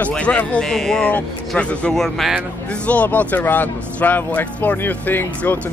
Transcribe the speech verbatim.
Travel the world. Travel the world, man. This is all about Erasmus. Travel, explore new things, go to